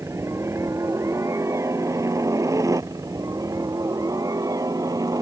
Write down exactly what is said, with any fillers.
(no speech)